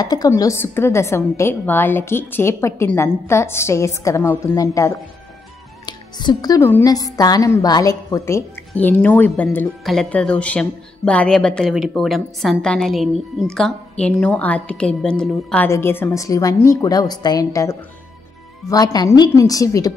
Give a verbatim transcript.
జాతకంలో శుక్రదశ ఉంటే వాళ్ళకి చేపట్టిందంతా శ్రేయస్కరం అవుతుందంటారు. శుక్రుడు ఉన్న స్థానం బాలేకపోతే ఎన్నో ఇబ్బందులు, కలత్ర దోషం, భార్యాభర్తలు విడిపోవడం, సంతానలేమి, ఇంకా ఎన్నో ఆర్థిక ఇబ్బందులు, ఆరోగ్య సమస్యలు ఇవన్నీ కూడా వస్తాయంటారు. వాటన్నిటి నుంచి విడి